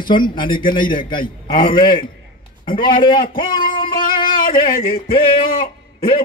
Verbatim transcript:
son na negena ire Ngai. Amen. Ando ale akuruma gegiteo